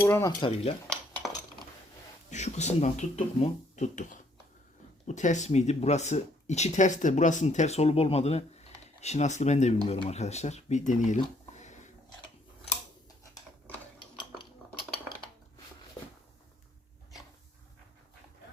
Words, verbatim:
Boru anahtarıyla şu kısımdan tuttuk mu? Tuttuk. Bu ters miydi? Burası içi ters de burasının ters olup olmadığını işin aslı ben de bilmiyorum arkadaşlar. Bir deneyelim.